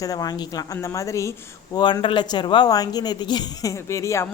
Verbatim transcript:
வாங்கிக்கலாம். அந்த மாதிரி ஒன்றரை லட்ச ரூபா வாங்கி நேற்றுக்கு பெரிய அமௌண்ட்